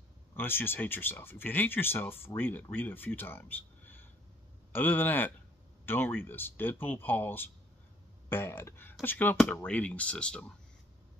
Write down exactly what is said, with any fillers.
Unless you just hate yourself. If you hate yourself, read it. Read it a few times. Other than that, don't read this. Deadpool Pause, bad. I should come up with a rating system.